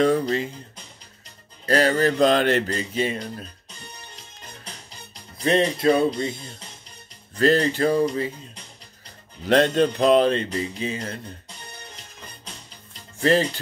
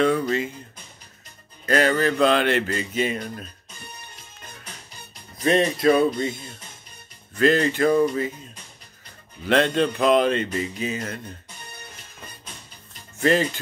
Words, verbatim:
Hurry, everybody begin. Victory, victory, let the party begin. Victory.